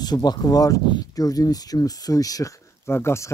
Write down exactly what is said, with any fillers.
su bakı var. Gördüyünüz kimi su, işıq və qaz